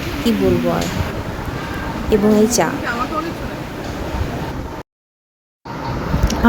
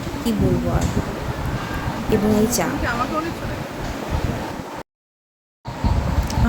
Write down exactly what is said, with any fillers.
কি বলবো আর। এবং এই চা